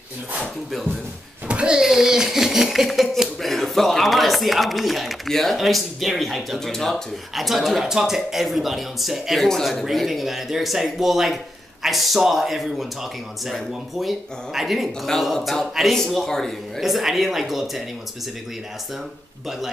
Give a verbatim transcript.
in a fucking building. Hey! So ready to Bro, I want to see. I'm really hyped. Yeah? I'm actually very hyped up. Who'd you talk to? I talked to I talked to everybody on set. They're Everyone's excited, raving right? about it. They're excited. Well, like, I saw everyone talking on set right. at one point. Uh-huh. I didn't go about, up about to... I didn't partying, right? I didn't, like, go up to anyone specifically and ask them, but, like,